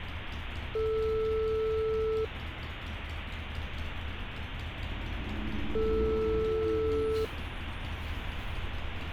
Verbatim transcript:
(no speech)